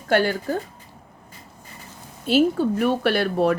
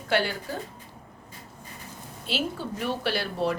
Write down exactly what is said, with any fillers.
colour का ink blue colour border